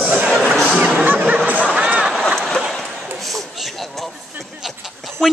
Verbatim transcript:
When